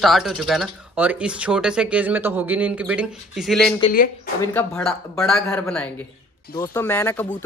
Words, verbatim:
Start हो चुका है ना, और इस छोटे से केज में तो होगी नहीं इनकी ब्रीडिंग, इसीलिए इनके लिए अब इनका बड़ा बड़ा घर बनाएंगे। दोस्तों मैं ना कबूतर